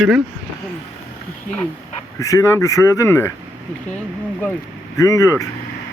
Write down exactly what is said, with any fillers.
Senin? Hüseyin. Hüseyin amca soyadın ne? Hüseyin Güngör. Güngör.